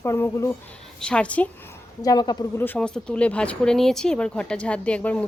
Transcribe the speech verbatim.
কর্মগুলো সারছি, জামা কাপড়গুলো সমস্ত তুলে ভাঁজ করে নিয়েছি। এবার ঘরটা ঝাড় দিয়ে একবার